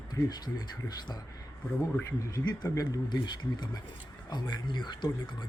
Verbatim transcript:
пристоять Христа, праворуч зі звітами, як люди з квітами, але ніхто не кладе